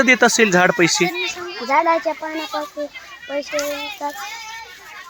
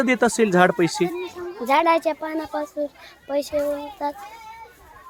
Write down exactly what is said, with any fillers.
देत असेल झाड पैसे? झाडाच्या पानापासून पैसे